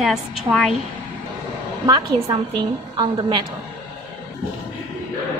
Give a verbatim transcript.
Let's try marking something on the metal.